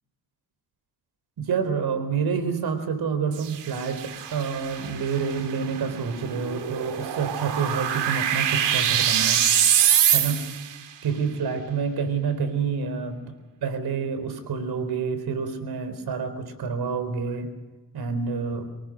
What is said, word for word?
यार अ, मेरे हिसाब से तो अगर तुम फ्लैट अ, ले रहे लेने का सोच रहे हो तो उससे अच्छा तो है कि तुम अपना खुद का घर बनाओ, है ना। क्योंकि फ्लैट में कहीं ना कहीं अ, पहले उसको लोगे, फिर उसमें सारा कुछ करवाओगे, एंड